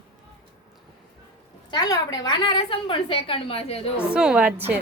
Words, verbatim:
ચાલો આપણે વાના રસમ પણ સેકન્ડમાં છે. જો શું વાત છે.